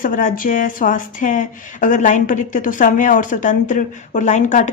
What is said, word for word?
स्वराज्य, स्वास्थ्य, अगर लाइन पर लिखते तो समय और स्वतंत्र, और लाइन काट